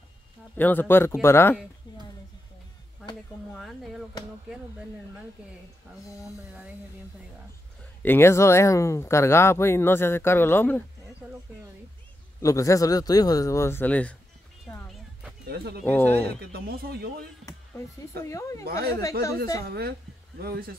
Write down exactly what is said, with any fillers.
Yo no se puede recuperar. Que, ande como ande, yo lo que no quiero es verle el mal que algún hombre la deje bien fregada. En eso la dejan cargada, pues, y no se hace cargo el hombre. Eso es lo que yo digo. Lo que sea solito tu hijo, se le dice. Sabe. Eso es lo que oh. dice ella, el que tomó soy yo. ¿eh? Pues sí, soy yo. Vaya, después dice saber, luego dice